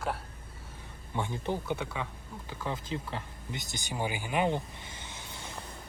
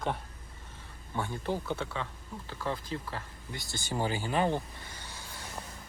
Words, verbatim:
Магнітолка така, ну така автівка, двісті сім оригіналу.